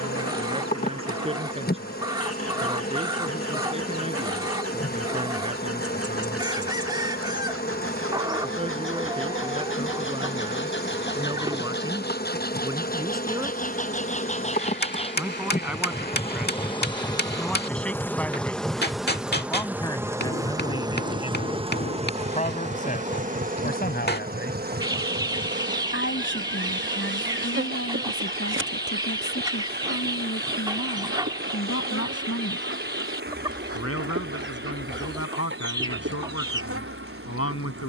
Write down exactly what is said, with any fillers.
I want to progress. I want to shake you by the hand. Long turn, Proverbs said, or somehow that way. I should be because everyone is suggested to get such a fine looking mom and not much money. The railroad that was going to build up Hawkeye in a short work of him, along with the